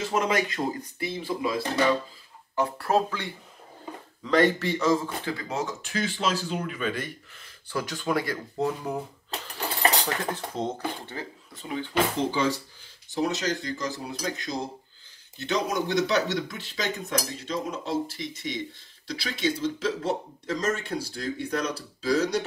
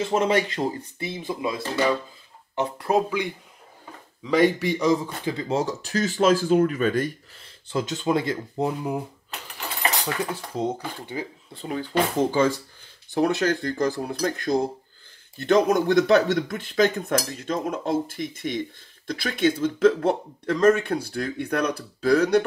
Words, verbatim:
Just want to make sure it steams up nicely. Now, I've probably maybe overcooked a bit more. I've got two slices already ready, so I just want to get one more. So I get this fork, this will do it. That's one of these four fork, guys. So I want to show you to do, guys. I want to make sure you don't want it with a with a British bacon sandwich. You don't want to O T T it. The trick is with what Americans do is they like to burn their